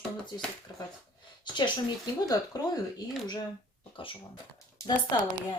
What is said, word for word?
вот здесь открывать. Сейчас шуметь не буду, открою и уже покажу вам. Достала я